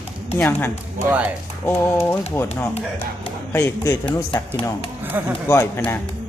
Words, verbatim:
ยังหันก้อยโอ้ยโหดเนาะพระเอกเกิดธนุศักดิ์พี่น้องก้อยพนะ